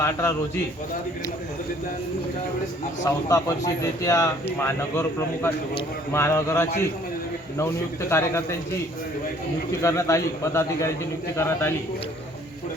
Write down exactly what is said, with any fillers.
अठरा रोजी संस्था परिषदेच्या महानगर प्रमुख महानगराची नवनियुक्त कार्यकर्त्यांची नियुक्ती करण्यात आली, पदाधिकाऱ्यांची नियुक्ती करण्यात आली।